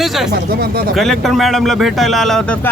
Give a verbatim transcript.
Collector मॅडमला भेटायला आला होता.